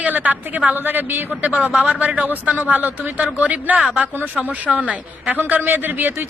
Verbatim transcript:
গেলে তার থেকে ভালো জায়গায় বিয়ে করতে পারো, বাবার বাড়ির অবস্থানও ভালো, তুমি তো আর গরিব না বা কোনো সমস্যাও নাই। এখনকার মেয়েদের বিয়ে তুই